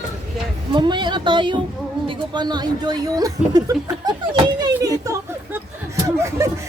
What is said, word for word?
Mamaya na tayo. Hindi ko pa na-enjoy yun. Ingay nito.